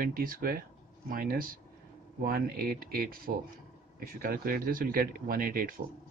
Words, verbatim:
twenty square minus one eight eight four. If you calculate this, you'll get one eight eight four.